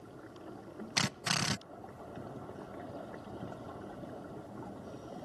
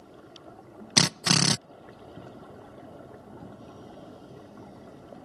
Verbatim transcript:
(no speech)